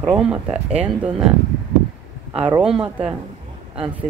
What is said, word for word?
χρώματα, έντονα αρώματα, αν